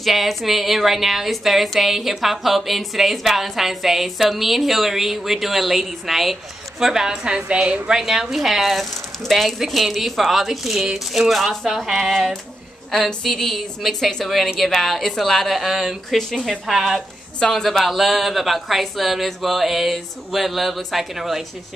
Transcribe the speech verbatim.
Jasmine, and right now it's Thursday, Hip Hop Hope, and today's Valentine's Day. So me and Hillary, we're doing ladies night for Valentine's Day. Right now we have bags of candy for all the kids, and we also have um, C Ds, mixtapes that we're going to give out. It's a lot of um, Christian hip hop, songs about love, about Christ's love, as well as what love looks like in a relationship.